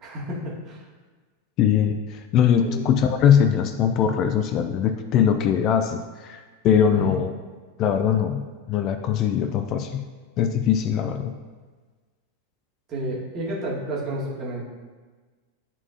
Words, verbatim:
Y no, yo he escuchado reseñas como por redes sociales de, de lo que hace, pero no, la verdad no, no la he conseguido tan fácil. Es difícil, la verdad. Sí. ¿Y qué tal las con los suplementos?